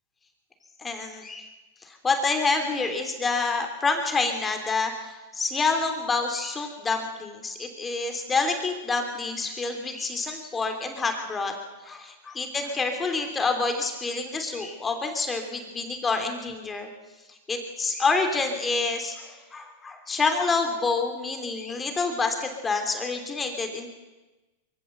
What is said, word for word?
And what I have here is the from China, the xiaolongbao soup dumplings. It is delicate dumplings filled with seasoned pork and hot broth, eaten carefully to avoid spilling the soup, often served with vinegar and ginger. Its origin is Shanglao Bo, meaning little basket plants, originated in